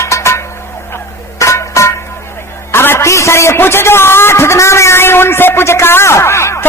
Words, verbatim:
अब तीसरी पूछ जो आठ दिना में आई उनसे पूछ का